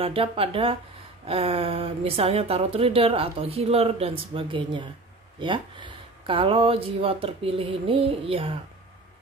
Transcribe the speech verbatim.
terhadap pada uh, misalnya tarot reader atau healer dan sebagainya ya. Kalau jiwa terpilih ini ya